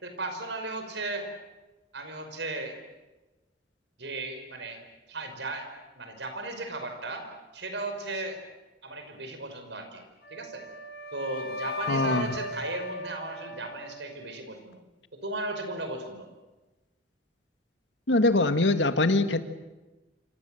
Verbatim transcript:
Personally হচ্ছে আমি হচ্ছে যে মানে মানে জাপানিজ যে খাবারটা সেটা হচ্ছে আমার একটু বেশি পছন্দ আর কি, ঠিক আছে? তো জাপানিজ আর হচ্ছে থাই এর মধ্যে আমার আসলে জাপানিজটা একটু বেশি পছন্দ। তো তোমার হচ্ছে কোনটা পছন্দ? না দেখো, আমিও জাপানি খেতে